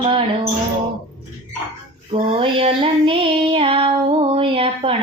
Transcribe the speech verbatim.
મળો કોયલને આવો આપણા